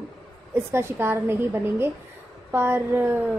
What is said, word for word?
इसका शिकार नहीं बनेंगे। पर